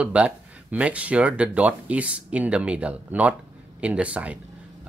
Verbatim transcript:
but make sure the dot is in the middle, not in the side.